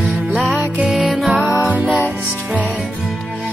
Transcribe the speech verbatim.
like an honest friend.